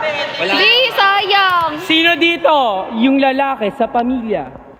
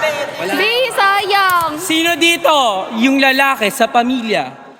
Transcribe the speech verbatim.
Wala. Di, sayang. Sino dito yung lalaki sa pamilya